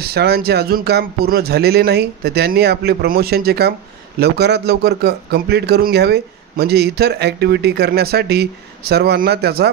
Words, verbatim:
शाळांचे अजून काम पूर्ण झालेले नाही तर त्यांनी आपले प्रमोशनचे काम लवकरात लवकर क कंप्लीट करून घ्यावे, म्हणजे इतर ॲक्टिव्हिटी करण्यासाठी सर्वांना त्याचा